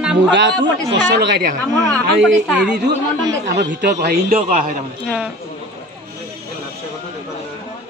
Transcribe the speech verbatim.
মুগাটো কষ্ট লগাই দিয়া হয় আৰু এৰিটো আমাৰ ভিতৰত ইনডোৰ কৰা হয় তাৰমানে